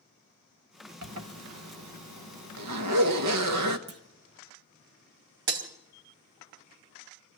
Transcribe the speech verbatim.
(no speech)